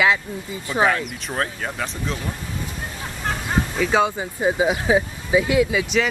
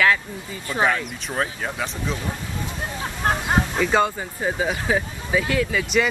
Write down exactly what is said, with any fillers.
Forgotten Detroit. Forgotten Detroit. Yep, that's a good one. It goes into the the hidden agenda.